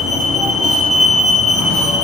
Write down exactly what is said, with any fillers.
(no speech)